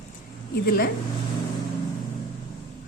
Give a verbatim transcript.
இதில்